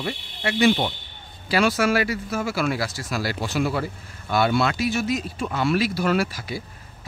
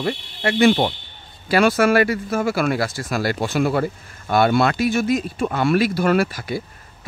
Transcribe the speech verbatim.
হবে একদিন পর। কেন সানলাইটে দিতে হবে? কারণ এই গাছটি সানলাইট পছন্দ করে। আর মাটি যদি একটু আমলিক ধরনের থাকে